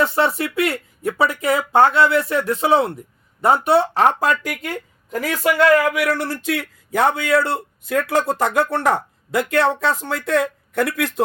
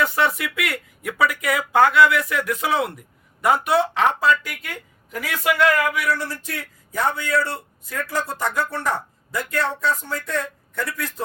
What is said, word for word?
వైఎస్ఆర్సీపీ ఇప్పటికే పాగా వేసే దిశలో ఉంది. దాంతో ఆ పార్టీకి కనీసంగా యాభై రెండు నుంచి యాభై ఏడు సీట్లకు తగ్గకుండా దక్కే అవకాశం అయితే కనిపిస్తుంది.